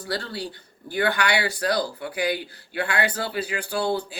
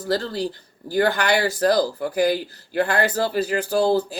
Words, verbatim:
literally your higher self, okay? Your higher self is your soul's